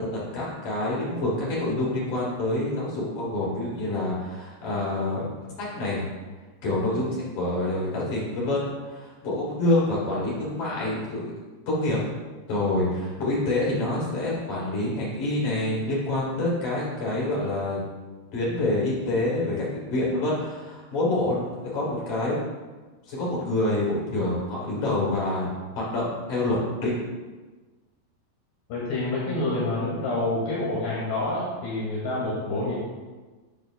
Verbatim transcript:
tận các cái lĩnh vực, các cái nội dung liên quan tới giáo dục, bao gồm ví dụ như là uh, sách này, kiểu nội dung sách của giáo trình vân vân, Bộ Công Thương và quản lý thương mại, công nghiệp, rồi Bộ Y tế thì nó sẽ quản lý ngành y này, liên quan tới các cái gọi là tuyến về y tế, về các bệnh viện vân vân. Mỗi bộ sẽ có một cái sẽ có một người bộ trưởng họ đứng đầu và hoạt động theo luật định. Vậy thì mấy cái người mà đứng đầu cái bộ ngành đó thì người ta được bổ nhiệm